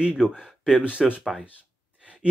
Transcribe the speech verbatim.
filho pelos seus pais.